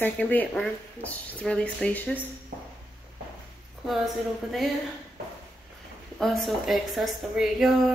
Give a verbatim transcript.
Second bedroom. It's just really spacious. Closet over there. Also access the rear yard.